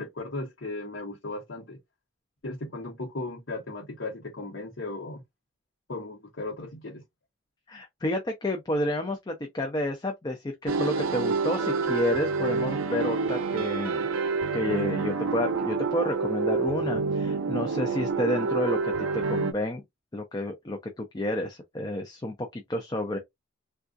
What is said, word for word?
recuerdo es que me gustó bastante. ¿Quieres te cuento un poco de la temática, a ver si te convence o podemos buscar otra si quieres? Fíjate que podríamos platicar de esa, decir qué fue lo que te gustó. Si quieres, podemos ver otra que, que yo te pueda, yo te puedo recomendar una. No sé si esté dentro de lo que a ti te conven, lo que, lo que tú quieres. Es un poquito sobre